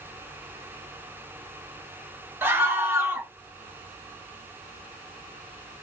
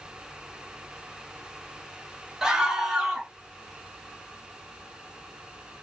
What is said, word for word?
(no speech)